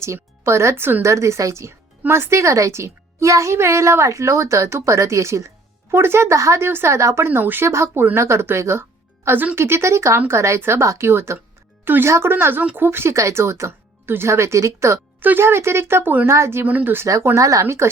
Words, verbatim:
परत सुंदर दिसायची, मस्ती करायची. याही वेळेला वाटलं होतं तू परत येशील. पुढच्या दहा दिवसात आपण नऊशे भाग पूर्ण करतोय ग. अजून कितीतरी काम करायचं बाकी होतं. तुझ्याकडून अजून खूप शिकायचं होतं. तुझ्या व्यतिरिक्त तुझ्या व्यतिरिक्त पूर्ण आजी म्हणून दुसऱ्या कोणाला मी